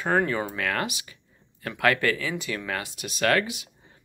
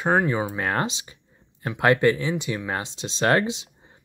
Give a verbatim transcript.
Turn your mask and pipe it into mask to segs.